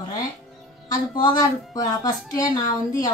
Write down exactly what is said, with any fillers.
அது போகாது. ஃபஸ்ட்டே நான் வந்து